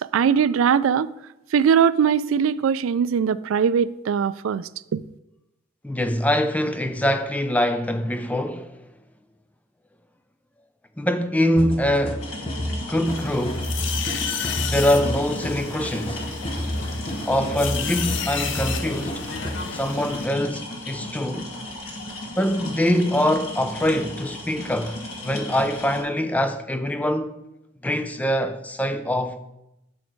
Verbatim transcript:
So I did rather figure out my silly questions in the private uh, first. Yes, I felt exactly like that before. But in a good group, there are no silly questions. Often, if I'm confused, someone else is too, but they are afraid to speak up. When I finally ask, everyone breathes a sigh of